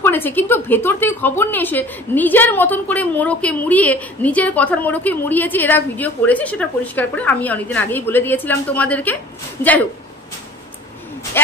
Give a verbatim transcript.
করেছে, কিন্তু ভেতর থেকে খবর নিয়ে এসে নিজের মতন করে মোড়কে মুড়িয়ে, নিজের কথার মোড়কে মুড়িয়ে যে এরা ভিডিও করেছে সেটা পরিষ্কার করে আমি অনেকদিন আগেই বলে দিয়েছিলাম তোমাদেরকে। যাই হোক,